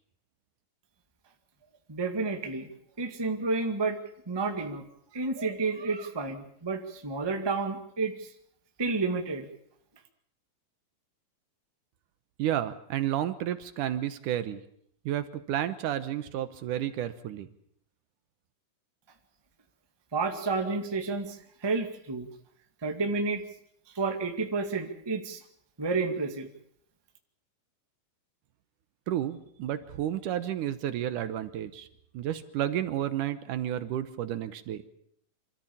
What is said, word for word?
Definitely, it's improving but not enough. In cities, it's fine, but smaller town, it's still limited. Yeah, and long trips can be scary. You have to plan charging stops very carefully. Fast charging stations help through thirty minutes for eighty percent. It's very impressive. True, but home charging is the real advantage. Just plug in overnight and you are good for the next day.